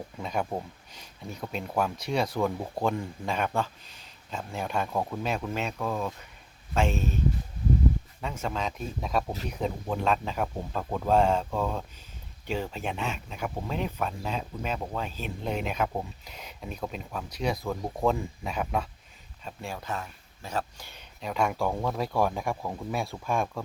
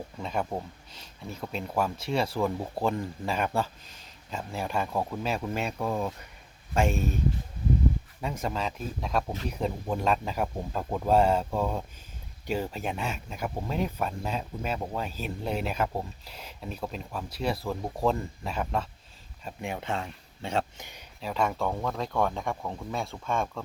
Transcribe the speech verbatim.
นะครับผมอันนี้ก็เป็นความเชื่อส่วนบุคคลนะครับเนาะครับแนวทางของคุณแม่คุณแม่ก็ไปนั่งสมาธินะครับผมที่เขื่อนอุบลรัตน์นะครับผมปรากฏว่าก็เจอพญานาคนะครับผมไม่ได้ฝันนะคุณแม่บอกว่าเห็นเลยนะครับผมอันนี้ก็เป็นความเชื่อส่วนบุคคลนะครับเนาะครับแนวทางนะครับแนวทางต่องวดไว้ก่อนนะครับของคุณแม่สุภาพก็